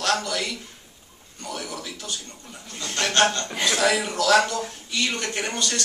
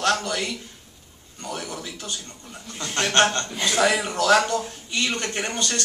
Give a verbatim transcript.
rodando ahí, no de gordito, sino con la bicicleta, está ahí rodando, y lo que queremos es